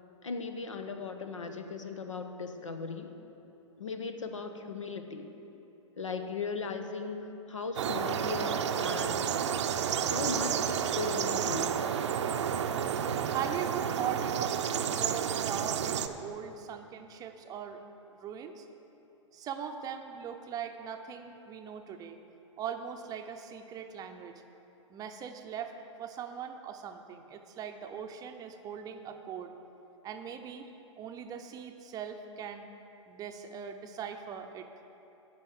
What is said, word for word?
And maybe underwater magic isn't about discovery, maybe it's about humility, like realizing how small you are and how much control you hold. Have you ever thought about exploring down into old sunken ships or ruins? Some of them look like nothing we know today, almost like a secret language. Message left for someone or something. It's like the ocean is holding a code, and maybe only the sea itself can des- uh, decipher it.